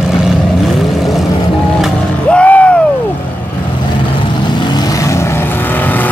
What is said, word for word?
(no speech)